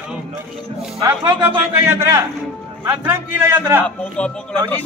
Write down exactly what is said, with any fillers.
Ah, poco a poco ahí atrás. Más tranquila ahí atrás. Poco a poco la